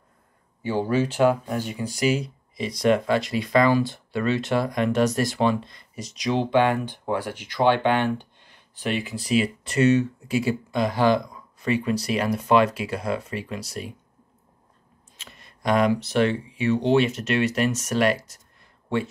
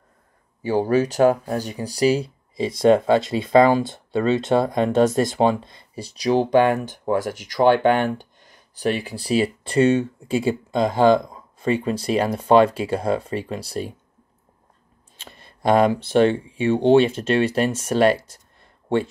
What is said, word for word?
your router. As you can see, it's uh, actually found the router, and as this one is dual band, well, it's actually tri-band, so you can see a two gigahertz frequency and the five gigahertz frequency. Um, so you all you have to do is then select which